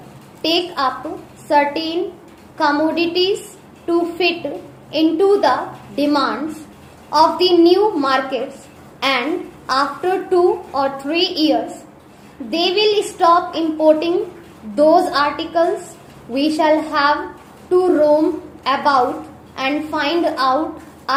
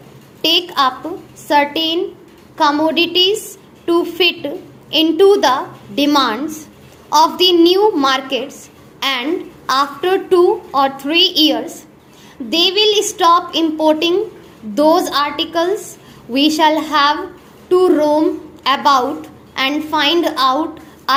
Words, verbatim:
take up certain commodities to fit into the demands of the new markets, and after two or three years they will stop importing those articles. We shall have to roam about and find out